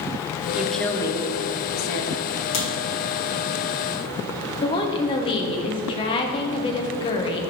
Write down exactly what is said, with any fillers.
You kill me, Sam. The one in the lead is dragging a bit of gurry